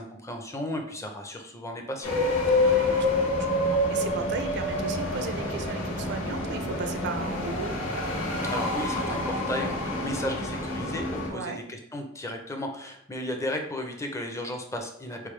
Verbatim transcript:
incompréhension et puis ça rassure souvent les patients. Je comprends, je comprends. Et ces portails, ils permettent aussi de poser des questions à l'équipe soignante ou il faut passer par un rendez-vous? Alors oui, c'est un portail messagerie sécurisée pour poser des Ouais. questions directement, mais il y a des règles pour éviter que les urgences passent inaperçues.